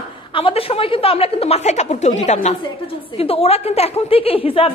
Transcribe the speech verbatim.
আমাদের সময় কিন্তু আমরা কিন্তু মাথায় কাপড় কেউ দিতাম না, কিন্তু ওরা কিন্তু এখন থেকে হিজাব